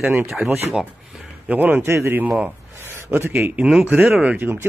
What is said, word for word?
기자님 잘 보시고, 요거는 저희들이 뭐 어떻게 있는 그대로를 지금 찍